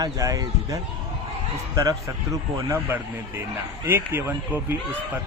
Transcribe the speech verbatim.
जाए जिधर उस तरफ शत्रु को न बढ़ने देना, एक यवन को भी उस पर